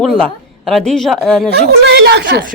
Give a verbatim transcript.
والله راه ديجا انا جبت. شوف